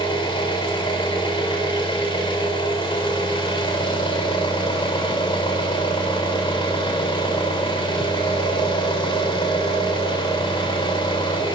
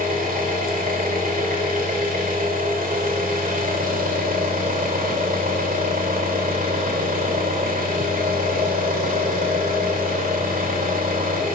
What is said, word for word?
(no speech)